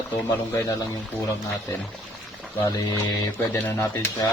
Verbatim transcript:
Ito malunggay na lang yung kulang natin. Bali, pwede na natin siya